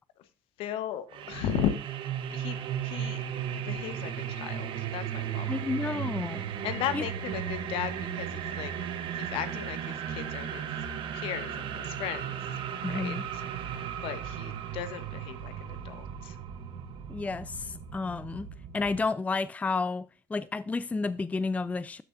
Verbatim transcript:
Phil, he he behaves like a child. That's my I problem. know. And that He's makes him a good dad because he's like he's acting like his kids are his peers and his friends, right? Mhm. But he doesn't behave like an adult. Yes, um, and I don't like how, like, at least in the beginning of the sh